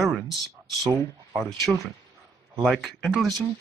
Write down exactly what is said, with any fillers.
parents, so are the children. Like intelligent